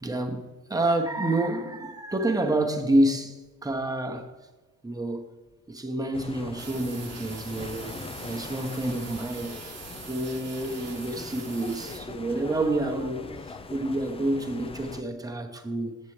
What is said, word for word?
Yeah, uh, you know, talking about this car, you know, it reminds me of so many things. You know, there's one friend of mine who university days. So whenever we are on, maybe we are going to lecture theatre to